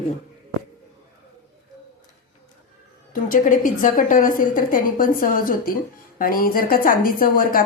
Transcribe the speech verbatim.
तुमच्याकडे pizza cutter असेल तर त्यांनी पण सहज होतील. आणि जर का चांदीचं वर्क